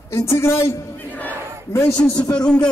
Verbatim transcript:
In Tigray, Menschen suffer hunger.